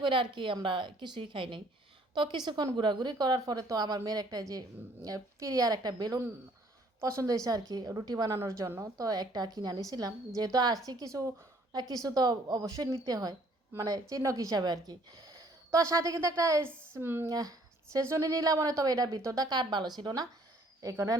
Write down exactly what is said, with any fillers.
করে আর কি আমরা কিছুই খাই নাই। তো কিছুক্ষণ ঘোরাঘুরি করার পরে তো আমার মেয়ের একটা যে পিরিয়ার একটা বেলুন পছন্দ হয়েছে আর কি রুটি বানানোর জন্য, তো একটা কিনে আনিছিলাম। যেহেতু আসছি কিছু কিছু তো অবশ্যই নিতে হয়, মানে চিহ্নক হিসাবে আর কি। তো সাথে কিন্তু একটা সেজনি নিলাম মানে, তবে এটার ভিতরটা কাঠ ভালো ছিল না, এই কারণে